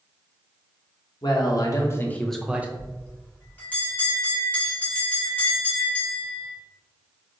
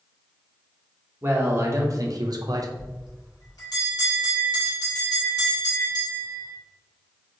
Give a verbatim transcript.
Well, I don't think he was quite